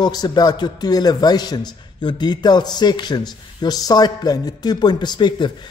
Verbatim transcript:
talks about your two elevations, your detailed sections, your site plan, your two-point perspective.